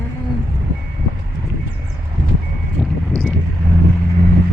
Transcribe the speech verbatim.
(no speech)